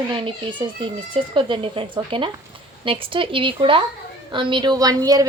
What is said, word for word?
ఉన్నాయండి పీసెస్, దీన్ని మిస్ చేసుకోవద్దండి ఫ్రెండ్స్, ఓకేనా. నెక్స్ట్ ఇవి కూడా మీరు వన్ ఇయర్